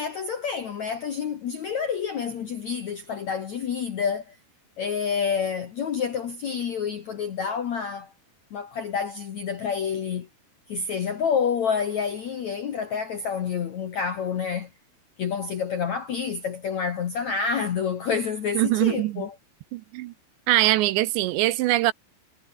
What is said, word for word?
metas eu tenho, metas de, de melhoria mesmo, de vida, de qualidade de vida, é, de um dia ter um filho e poder dar uma, uma qualidade de vida para ele que seja boa, e aí entra até a questão de um carro, né, que consiga pegar uma pista, que tenha um ar-condicionado, coisas desse tipo. Ai, amiga, assim, esse negócio